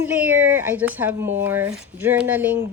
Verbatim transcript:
layer, I just have more journaling